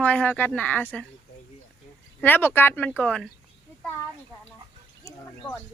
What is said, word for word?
หอยหอยกัดหนาซะแล้วบอกกัดมันก่อน